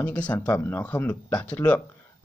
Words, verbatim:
những cái sản phẩm nó không được đạt chất lượng